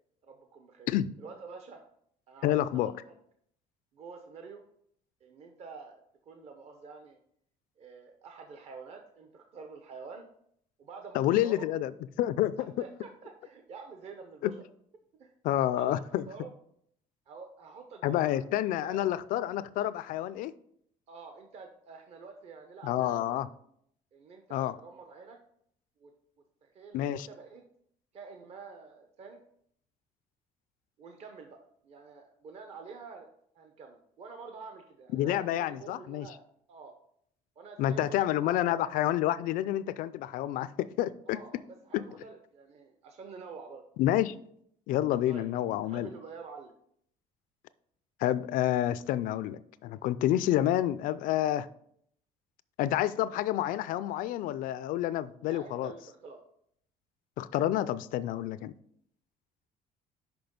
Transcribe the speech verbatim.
ربكم بخير. دلوقتي يا باشا انا ايه الاخبار؟ جوه سيناريو ان انت تكون لا مؤاخذه يعني احد الحيوانات، انت اختار الحيوان وبعد ما طب وليه قله تختاره الادب؟ يا عم زهقنا من البشر. بعد ما اه تختاره هحطك جوه هبقى السيناريو. استنى، انا اللي اختار انا اختار ابقى حيوان ايه؟ اه انت احنا دلوقتي هنلعب لعبه اه ان انت اه تغمض عينك وت- وتتخيل ان انت ماشي بقيت كائن ما ثاني، ونكمل بقى يعني بناء عليها هنكمل، وانا برضه هعمل كده يعني دي انا لعبه يعني هتخيل صح؟ ان ماشي. انا اه وانا ما انت هتخيل ان انا هتعمل، امال انا ابقى حيوان لوحدي لازم انت كمان تبقى حيوان معايا. اه بس حيوان مختلف يعني عشان ننوع برضه. ماشي، يلا بينا طيب ننوع حابب وماله. تبقى ايه يا معلم؟ ابقى استنى اقول لك، انا كنت نفسي زمان ابقى. انت عايز طب حاجه معينه، حيوان معين، ولا اقول انا في بالي لا انت اللي وخلاص؟ تختار. اختار انا. طب استنى اقول لك انا.